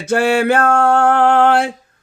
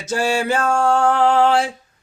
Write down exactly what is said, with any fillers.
这面